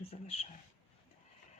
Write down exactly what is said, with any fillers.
залишаю.